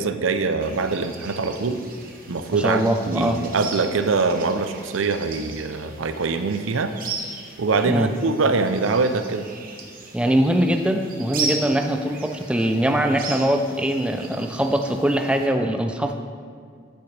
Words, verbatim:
الجايه بعد الامتحانات على طول المفروض عندي مقابله كده، مقابله شخصيه هي هيقيموني فيها، وبعدين هنشوف بقى يعني دعواتك كده. يعني مهم جدا مهم جدا ان احنا طول فتره الجامعه ان احنا نقعد ايه نخبط في كل حاجه ونخبط